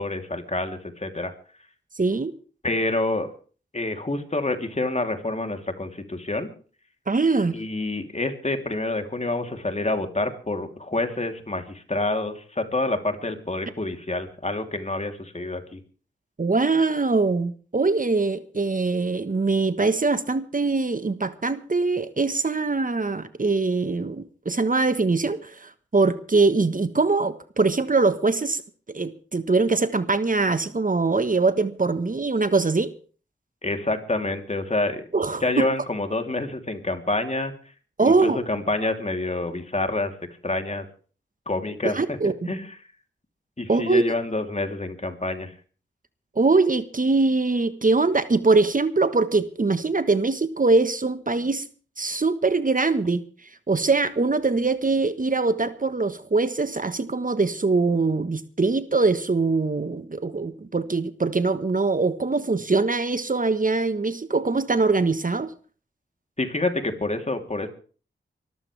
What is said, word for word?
alcaldes, etcétera. Sí. Pero eh, justo re- hicieron una reforma a nuestra constitución Ah, y este primero de junio vamos a salir a votar por jueces, magistrados, o sea, toda la parte del poder judicial, algo que no había sucedido aquí. wow. Oye, eh, me parece bastante impactante esa, eh, esa nueva definición, porque, y, y cómo, por ejemplo, los jueces eh, tu- tuvieron que hacer campaña así como, oye, voten por mí, una cosa así. Exactamente, o sea, ya llevan como dos meses en campaña, incluso Oh, campañas medio bizarras, extrañas, cómicas, claro. y sí, ya Oye, llevan dos meses en campaña. oye, ¿qué, qué onda? Y por ejemplo, porque imagínate, México es un país súper grande. O sea, uno tendría que ir a votar por los jueces así como de su distrito, de su... o- o- Porque, porque no, no, o cómo funciona eso allá en México, cómo están organizados. Sí, fíjate que por eso, por, e-